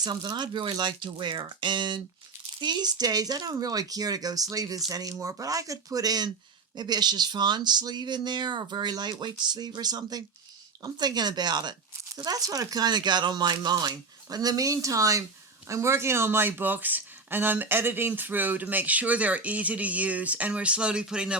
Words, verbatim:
something I'd really like to wear. And these days, I don't really care to go sleeveless anymore, but I could put in maybe a chiffon sleeve in there, or a very lightweight sleeve or something. I'm thinking about it. So that's what I've kind of got on my mind. But in the meantime, I'm working on my books, and I'm editing through to make sure they're easy to use, and we're slowly putting them